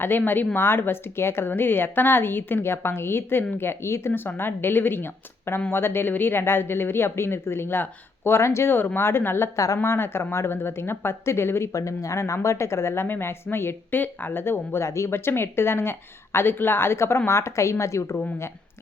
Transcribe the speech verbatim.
அதே மாதிரி மாடு ஃபஸ்ட்டு கேட்குறது வந்து இது எத்தனாவது ஈத்துன்னு கேட்பாங்க. ஈத்துன்னு கே ஈத்துன்னு சொன்னால் டெலிவரிங்க. இப்போ நம்ம மொதல் டெலிவரி ரெண்டாவது டெலிவரி அப்படின்னு இருக்குது இல்லைங்களா. குறைஞ்சது ஒரு மாடு நல்ல தரமான இருக்கிற மாடு வந்து பார்த்திங்கன்னா பத்து டெலிவரி பண்ணுங்க. ஆனால் நம்மகிட்ட இருக்கிறது எல்லாமே மேக்ஸிமம் எட்டு அல்லது ஒம்பது, அதிகபட்சம் எட்டு தானுங்க. அதுக்குள்ள அதுக்கப்புறம் மாட்டை கை மாற்றி விட்ருவோமுங்க.